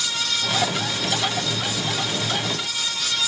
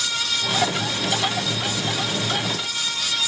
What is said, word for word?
(no speech)